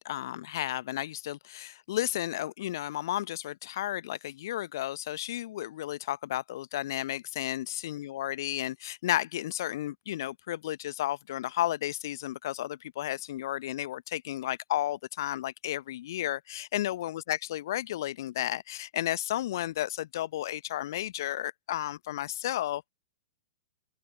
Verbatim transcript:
um, have, and I used to listen, uh, you know, and my mom just retired like a year ago, so she would really talk about those dynamics and seniority and not getting certain, you know, privileges off during the holiday season because other people had seniority and they were taking like all the time, like every year, and no one was actually regulating that. And as someone that's a double H R major, um, for myself,